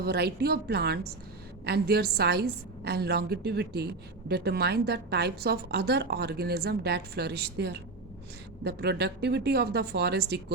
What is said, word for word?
A variety of plants and their size and longevity determine the types of other organisms that flourish there. The productivity of the forest ecosystem